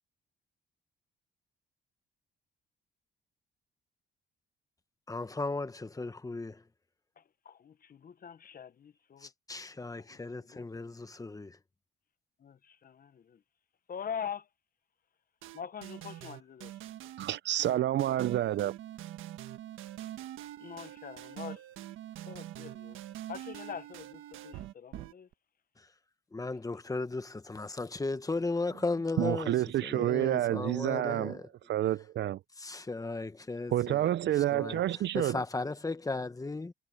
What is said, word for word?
انفان چطوری خوبی؟ کوچولوتم شدید شد. شاکرتیم برز و سوقی سورا ماکان جون خوش اومدی داداش. سلام و عرض ادب. نوکرم باش. حتی یه لحظه به دوستتون احترام بده. من دکتر دوستتون هستم. چطوری ماکان داداش؟ مخلص شویر عزیزم. فدات شم. شاکرتیم. اتاق سه در چهار چی شد؟ به سفره فکر کردی؟